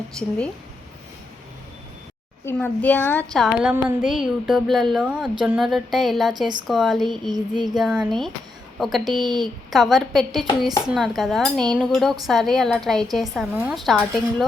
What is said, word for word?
వచ్చింది. ఈ మధ్య చాలామంది యూట్యూబ్లలో జొన్న రొట్టె ఎలా చేసుకోవాలి ఈజీగా అని ఒకటి కవర్ పెట్టి చూపిస్తున్నారు కదా. నేను కూడా ఒకసారి అలా ట్రై చేశాను. స్టార్టింగ్లో